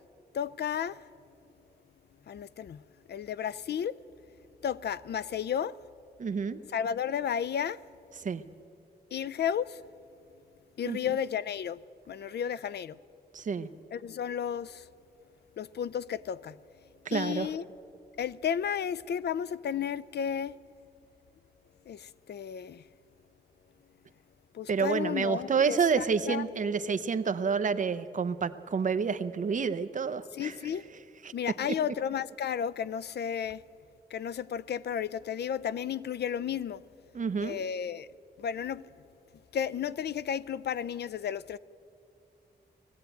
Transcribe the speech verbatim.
toca, ah no, este no, el de Brasil, toca Maceió, uh-huh. Salvador de Bahía, sí. Ilhéus y uh-huh. Río de Janeiro, bueno, Río de Janeiro. Sí. Esos son los, los puntos que toca. Claro. Y el tema es que vamos a tener que, este... Pero bueno, me gustó eso de seiscientos, el de seiscientos dólares con, con bebidas incluidas y todo. Sí, sí. Mira, hay otro más caro que no sé, que no sé por qué, pero ahorita te digo, también incluye lo mismo. Uh-huh. Eh, bueno, no te, no te dije que hay club para niños desde los tres